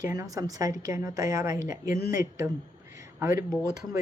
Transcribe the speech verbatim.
ക്കാനോ സംസാരിക്കാനോ തയ്യാറായില്ല. എന്നിട്ടും അവർ ബോധം